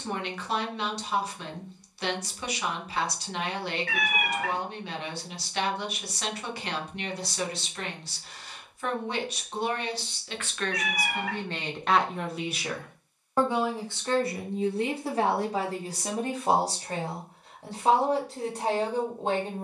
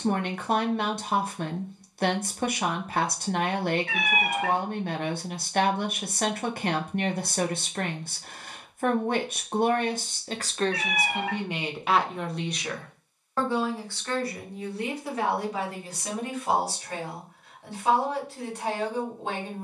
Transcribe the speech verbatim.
morning climb Mount Hoffman, thence push on past Tenaya Lake into the Tuolumne Meadows and establish a central camp near the Soda Springs, from which glorious excursions can be made at your leisure. For going excursion, you leave the valley by the Yosemite Falls Trail and follow it to the Tioga Wagon